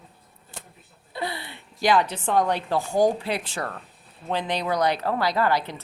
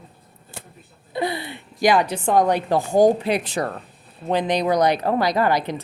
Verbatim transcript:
Yeah, just saw like the whole picture when they were like, oh my God, I can